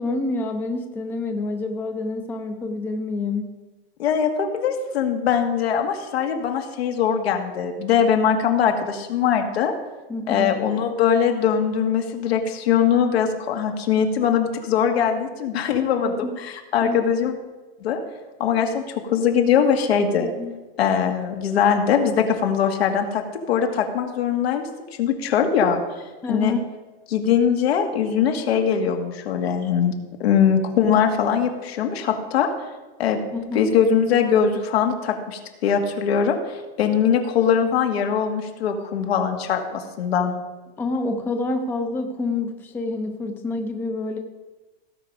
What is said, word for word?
Bilmiyorum ya, ben hiç denemedim. Acaba denesem yapabilir miyim? Ya yapabilirsin bence ama sadece bana şey zor geldi. Bir de benim arkamda arkadaşım vardı. Hı hı. Ee, onu böyle döndürmesi, direksiyonu, biraz ko- hakimiyeti bana bir tık zor geldiği için ben yapamadım. Arkadaşım yaptı. Ama gerçekten çok hızlı gidiyor ve şeydi. e, güzeldi. Biz de kafamıza o şeylerden taktık. Bu arada takmak zorundaymışsın çünkü çöl ya. Hı hı. Hani gidince yüzüne şey geliyormuş öyle. Hani, ım, kumlar falan yapışıyormuş. Hatta e, Hı hı. biz gözümüze gözlük falan da takmıştık diye hatırlıyorum. Benim yine kollarım falan yara olmuştu o kum falan çarpmasından. Aa, o kadar fazla kum şey, hani fırtına gibi böyle